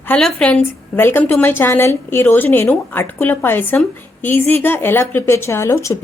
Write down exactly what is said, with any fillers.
Hello friends, welcome to my channel. ఈరోజు నేను అటుకుల పాయసం ఈజీగా ఎలా ప్రిపేర్ చేయాలో చూపి